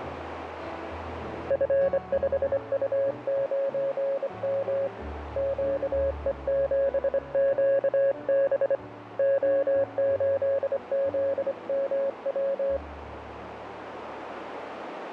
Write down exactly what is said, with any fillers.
(no speech)